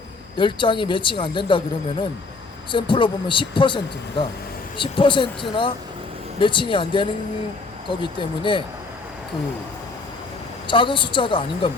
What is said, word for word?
열 장이 매칭 안 된다 그러면은 샘플로 보면 십 퍼센트입니다. 십 퍼센트나 매칭이 안 되는 거기 때문에 그 작은 숫자가 아닌 겁니다.